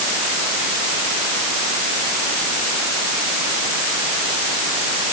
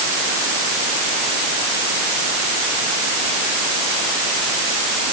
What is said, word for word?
(no speech)